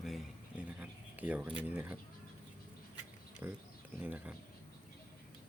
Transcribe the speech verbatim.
นี่นี่นะครับเกี่ยวกันอย่างนี้นะครับปึ๊บนี่นะครับ